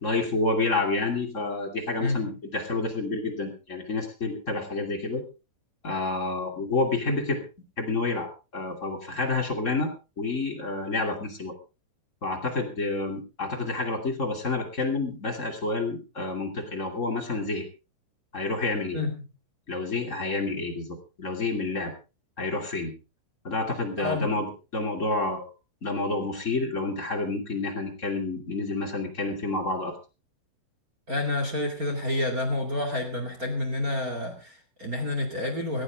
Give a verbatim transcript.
لايف وهو بيلعب يعني، فدي حاجه مثلا بتدخله دخل كبير جدا يعني. في ناس كتير بتتابع حاجات زي كده آه وهو بيحب كده، بيحب ان هو يلعب آه فخدها شغلانه ولعبه في نفس الوقت. فاعتقد آه اعتقد دي حاجه لطيفه. بس انا بتكلم بسال سؤال آه منطقي، لو هو مثلا زهق هيروح يعمل ايه؟ مم. لو زهق هيعمل ايه بالظبط؟ لو زهق من اللعب هيروح فين؟ فده اعتقد ده ده اه موضوع ده موضوع ده موضوع مثير. لو انت حابب ممكن ان احنا نتكلم، ننزل مثلا نتكلم فيه مع بعض اكتر. انا شايف كده الحقيقة، ده موضوع هيبقى محتاج مننا ان احنا نتقابل،